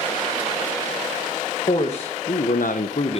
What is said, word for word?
Of course, we were not included.